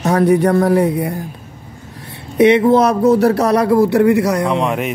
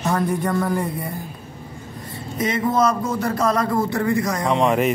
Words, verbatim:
हाँ जी, जब मैं ले गया एक वो आपको उधर काला कबूतर भी दिखाया हमारे